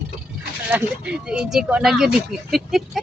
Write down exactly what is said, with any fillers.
Iji ko na gyud.